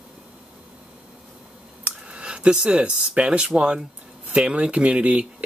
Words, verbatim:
This is Spanish one Family and Community